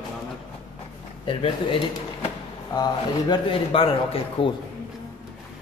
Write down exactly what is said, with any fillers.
Edit where to edit? Uh, edit where to edit banner. Okay, cool.